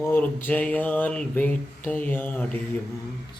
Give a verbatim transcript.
ഊർജയാൽ വേട്ടയാടിയും